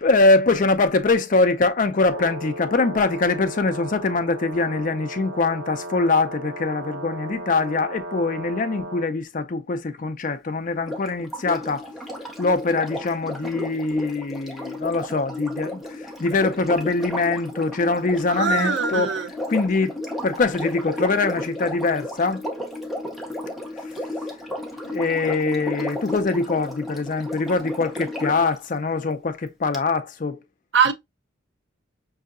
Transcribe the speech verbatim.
Eh, poi c'è una parte preistorica ancora più antica, però in pratica le persone sono state mandate via negli anni cinquanta, sfollate perché era la vergogna d'Italia, e poi negli anni in cui l'hai vista tu, questo è il concetto, non era ancora iniziata l'opera, diciamo, di non lo so, di, di, di vero e proprio abbellimento, c'era un risanamento, quindi per questo ti dico, troverai una città diversa. E tu cosa ricordi, per esempio? Ricordi qualche piazza, non lo so, qualche palazzo?